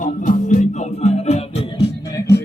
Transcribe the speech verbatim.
ของพลังเลยต้นมา